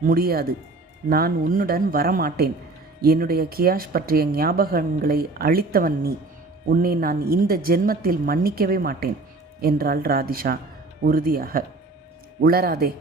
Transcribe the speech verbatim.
முடியாது, நான் உன்னுடன் வரமாட்டேன். என்னுடைய கியாஷ் பற்றிய ஞாபகங்களை அழித்தவன் நீ. உன்னை நான் இந்த ஜென்மத்தில் மன்னிக்கவே மாட்டேன் என்றாள் ராதிஷா உறுதியாக. உளராதே,